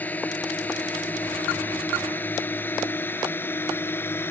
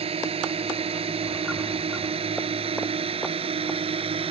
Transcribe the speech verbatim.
(no speech)